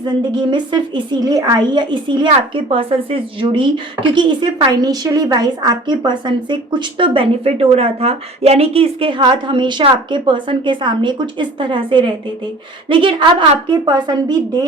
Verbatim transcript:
ज़िंदगी में सिर्फ इसीलिए आई या इसीलिए आपके पर्सन से जुड़ी क्योंकि इसे फाइनेंशियली वाइज आपके पर्सन से कुछ तो बेनिफिट हो रहा था, यानी कि इसके हाथ हमेशा आपके पर्सन के सामने कुछ इस तरह से रहते थे। लेकिन अब आपके पर्सन भी दे